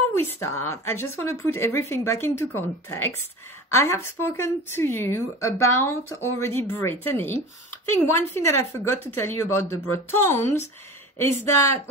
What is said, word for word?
Before we start, I just want to put everything back into context. I have spoken to you about already Brittany. I think one thing that I forgot to tell you about the Bretons is that